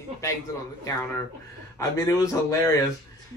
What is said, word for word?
Bangs it on the counter. I mean, it was hilarious.